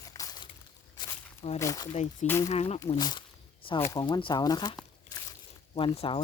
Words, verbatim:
ว่าได้ได้สีห่างๆเนาะมื้อนี้เสาร์ของวันเสาร์นะคะวันเสาร์